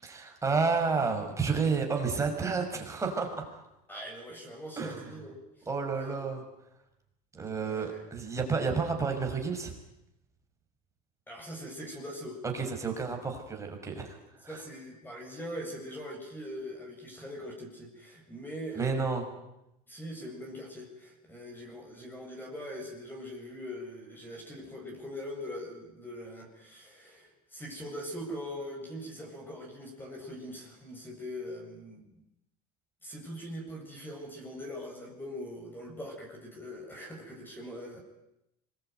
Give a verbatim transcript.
Ah, purée. Oh, mais ça date. Ah, non, moi, je suis vraiment sur ce niveau. Oh là là. Euh, Ouais. y a pas, y a pas un rapport avec Maître Gims? Alors ça, c'est section d'assaut. Ok, ça c'est aucun rapport, purée, ok. Ça, c'est parisien et c'est des gens avec qui, euh, avec qui je traînais quand j'étais petit. Mais Mais euh, non. si, c'est le même quartier. Euh, j'ai grand- j'ai grandi là-bas et c'est des gens que j'ai vus. Euh, j'ai acheté les, pre- les premiers albums de la, de la section d'assaut quand Gims, il s'appelait encore Gims, pas Maître Gims. C'était, euh, c'est toute une époque différente. Ils vendaient leurs albums au- dans le parc à côté de, à côté de chez moi.